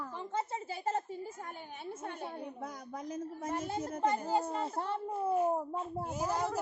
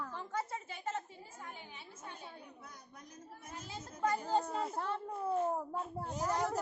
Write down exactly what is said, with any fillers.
కొంకొచ్చాడు జైతల తిండి సాలే అన్ని సాలే బల్లెందుకు బంద్ చేసినావు